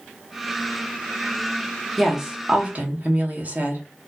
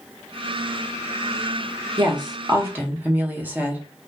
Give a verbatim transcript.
Yes, often, Amelia said.